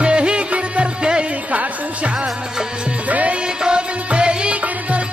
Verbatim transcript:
Jai Girdhar Jai Khatu Shyam.